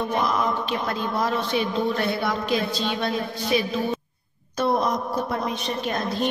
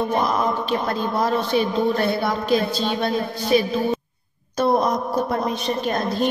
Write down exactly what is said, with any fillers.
वो आपके परिवारों से दूर रहेगा, आपके जीवन से दूर, तो आपको परमेश्वर के अधीन